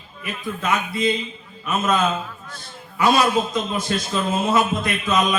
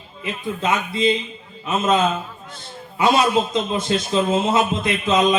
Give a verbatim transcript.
একটু ডাক দিয়েই আমরা আমার বক্তব্য শেষ করব। মুহাব্বতে একটু আল্লাহ